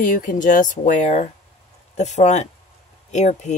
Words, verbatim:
You can just wear the front earpiece